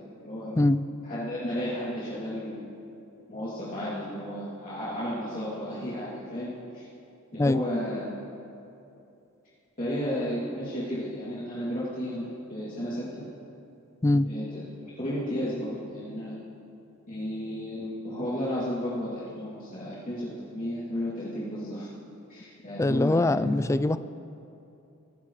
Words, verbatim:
اللي هو مم. حد نلاقي حد شغال موظف عادي، اللي هو ع- عامل بازار او اي حاجه، فاهم؟ اللي ايوه. هو فهي ماشيه كده يعني. انا أنا دلوقتي في سنه سته، مم. إيه، ت- طبيب امتياز برضه يعني. انا إيه، والله العظيم بقبض ألفين ونص، ألفين وستمية وتمانية وتلاتين بالظبط يعني اللي هو هو مش هيجيبوا